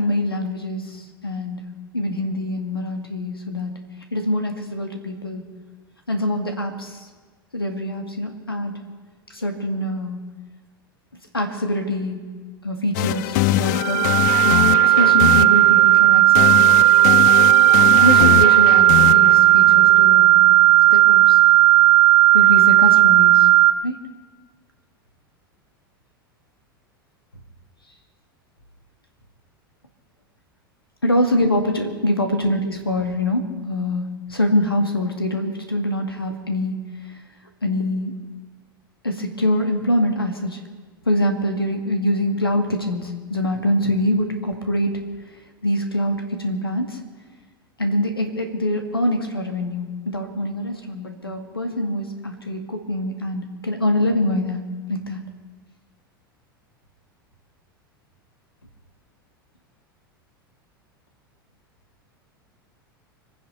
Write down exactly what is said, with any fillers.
main languages and even Hindi and Marathi so that it is more accessible to people. And some of the apps, that every apps, you know, add certain uh, accessibility uh, features so that uh, especially able people can access visual visual add these features to the, their apps to increase their customer base, right? It also give opportu- give opportunities for you know uh, certain households they don't which do do not have any any a secure employment as such. For example, during uh, using cloud kitchens, Zomato and Swiggy would operate these cloud kitchen plants, and then they they, they earn extra revenue without owning a restaurant. But the person who is actually cooking and can earn a living by that, like that.